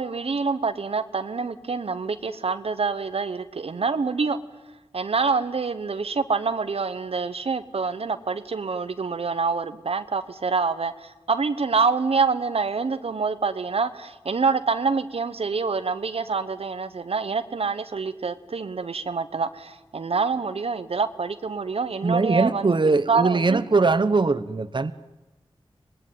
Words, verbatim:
விழியிலும் பார்த்தீங்கன்னா தன்னம்பிக்கை நம்பிக்கை சார்ந்ததாகவே தான் இருக்குது. என்னால் முடியும், என்னால் வந்து இந்த விஷயம் பண்ண முடியும், இந்த விஷயம் இப்போ வந்து நான் படித்து முடிக்க முடியும், நான் ஒரு பேங்க் ஆஃபீஸராக ஆவேன் அப்படின்ட்டு நான் உண்மையாக வந்து நான் எழுந்துக்கும் போது பார்த்தீங்கன்னா என்னோட தன்னம்பிக்கையும் சரி ஒரு நம்பிக்கை சார்ந்ததும் என்ன சரினா எனக்கு நானே சொல்லிக்கிறது இந்த விஷயம் மட்டும்தான். என்னால் முடியும், இதெல்லாம் படிக்க முடியும். என்னுடைய எனக்கு எனக்கு ஒரு அனுபவம் இருக்குங்க. தன்